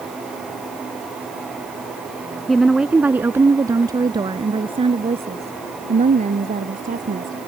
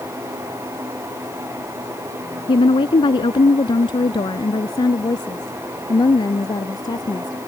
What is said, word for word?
He had been awakened by the opening of the dormitory door and by the sound of voices. Among them was that of his taskmaster.